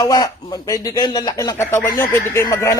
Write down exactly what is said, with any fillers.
Pwede kayong lalaki ng katawan nyo, pwede kayong maghanap